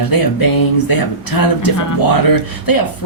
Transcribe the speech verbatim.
They have veins, they have a ton of different uh-huh. water, they have